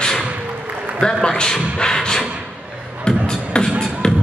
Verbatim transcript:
That much.